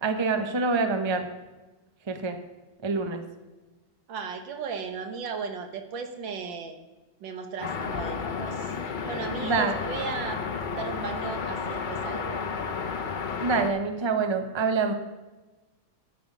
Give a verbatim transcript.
Hay que, yo la voy a cambiar. Jeje, el lunes. Ay, qué bueno, amiga. Bueno, después me, me mostrás cómo decimos. Bueno, amigues, me voy a dar un baño así empezar. Dale, Micha, bueno, hablamos.